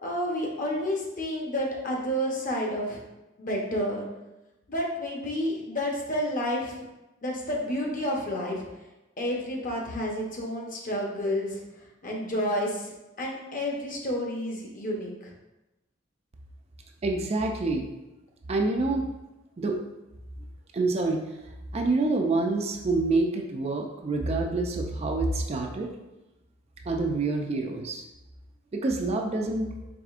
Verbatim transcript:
Uh, we always think that other side of better, but maybe that's the life, that's the beauty of life. Every path has its own struggles and joys, and every story is unique. Exactly. And you know, the I'm sorry. And you know, the ones who make it work regardless of how it started are the real heroes. Because love doesn't